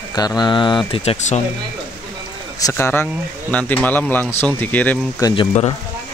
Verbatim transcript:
karena dicek sound. Sekarang nanti malam langsung dikirim ke Jember